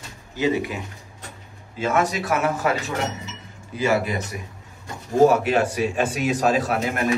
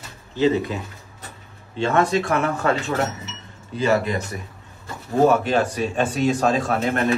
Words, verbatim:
ये देखें, यहाँ से खाना खाली छोड़ा, ये आगे ऐसे, वो आगे ऐसे, ऐसे ये सारे खाने मैंने